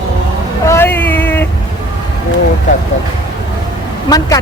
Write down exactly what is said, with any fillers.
เฮ้ยโอ้กัดกัดมันกัด